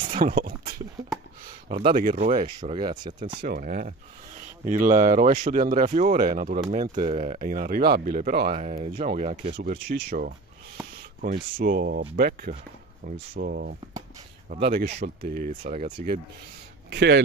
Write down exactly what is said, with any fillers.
stanotte. Guardate che rovescio, ragazzi, attenzione, eh. Il rovescio di Andrea Fiore naturalmente è inarrivabile, però eh, diciamo che anche Super Ciccio con il suo back, con il suo... guardate che scioltezza, ragazzi, che, che